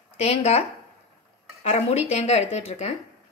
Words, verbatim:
தேங்காய் அரை மூடி தேங்காய் எடுத்துக்கிட்டு இருக்கேன்.